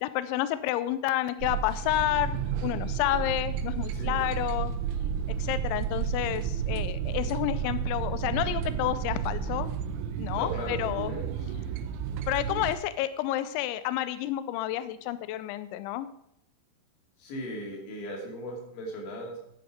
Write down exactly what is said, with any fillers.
las personas se preguntan qué va a pasar, uno no sabe, no es muy claro, etcétera. Entonces, eh, ese es un ejemplo. O sea, no digo que todo sea falso, no, pero, pero hay como ese, eh, como ese amarillismo, como habías dicho anteriormente, ¿no? Sí, y así como mencionas,